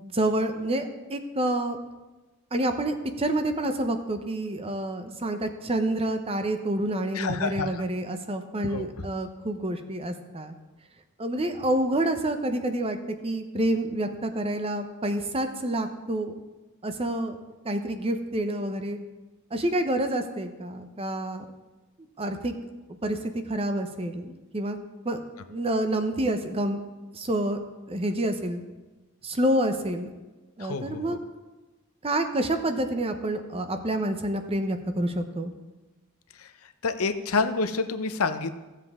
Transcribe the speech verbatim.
जवळ म्हणजे एक अ, आणि आपण पिक्चरमध्ये पण असं बघतो, की अ, सांगतात चंद्र तारे तोडून आणेल वगैरे, वगैरे असं पण हो. अ, खूप गोष्टी असतात. अ, म्हणजे अवघड असं कधी-कधी वाटतं, की प्रेम व्यक्त करायला पैसाच लागतो, असं काहीतरी गिफ्ट देणं वगैरे, अशी काही गरज असते का? का आर्थिक परिस्थिती खराब असेल किंवा मग हां. न नमती असेल गम सो ह्याची असेल, स्लो असेल अ, हो, तर हो, मग हो. काय कशा पद्धतीने आपण अ, आपल्या माणसांना प्रेम व्यक्त करू शकतो? तर एक छान गोष्ट तुम्ही सांगित